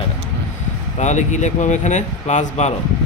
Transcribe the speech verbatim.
টাকা। তাহলে কি লিখলাম এখানে প্লাস বারো